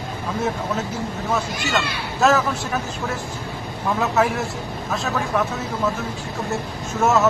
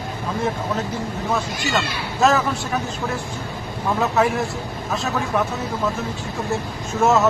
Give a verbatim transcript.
আমি অনেকদিন হেডমাস্টার ছিলাম, যাই এখন সেখান থেকে সরে এসেছি। মামলা ফাইল হয়েছে, আশা করি প্রাথমিক ও মাধ্যমিক শিক্ষকদের সুরাহা হবে।